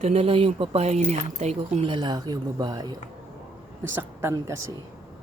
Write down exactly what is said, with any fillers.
Ito na lang yung papayang inihantay ko kung lalaki o babae. Nasaktan kasi.